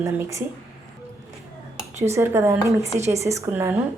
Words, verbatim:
Mixie చూసారు కదా అండి, మిక్సీ చేసేసుకున్నాను.